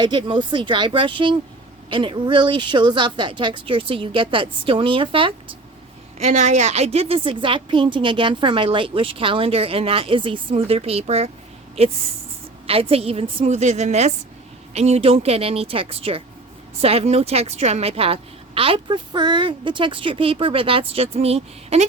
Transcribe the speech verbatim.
I did mostly dry brushing, and it really shows off that texture so you get that stony effect. And I, uh, I did this exact painting again for my Light Wish calendar, and that is a smoother paper. It's, I'd say, even smoother than this, and you don't get any texture. So I have no texture on my pad. I prefer the textured paper, but that's just me. And it